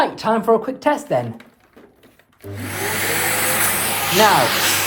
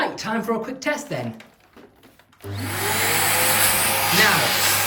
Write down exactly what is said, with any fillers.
Right, time for a quick test then. Now,